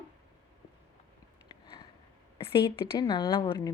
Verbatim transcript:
சேர்த்துட்டு நல்லா ஒரு